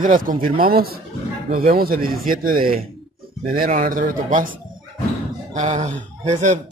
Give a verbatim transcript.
Las confirmamos, nos vemos el diecisiete de enero en Alberto Paz. Ah, ese